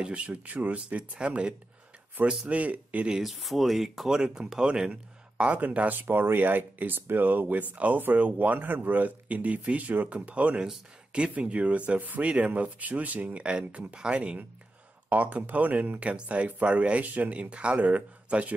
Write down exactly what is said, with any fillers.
you should choose the template. Firstly, it is fully coded component. Argon Dashboard React is built with over one hundred individual components, giving you the freedom of choosing and combining. All components can take variation in color, such